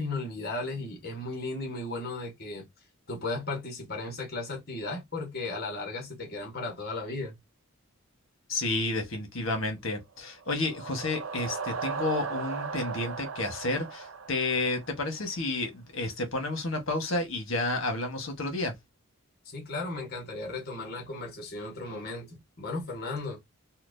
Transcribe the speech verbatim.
inolvidables y es muy lindo y muy bueno de que tú puedas participar en esa clase de actividades porque a la larga se te quedan para toda la vida. Sí, definitivamente. Oye, José, este, tengo un pendiente que hacer. ¿Te, te parece si este, ponemos una pausa y ya hablamos otro día? Sí, claro, me encantaría retomar la conversación en otro momento. Bueno, Fernando.